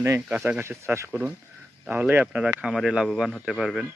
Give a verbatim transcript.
কাছাকাছি চাষ করুন, তাহলেই আপনারা খামারে লাভবান হতে পারবেন।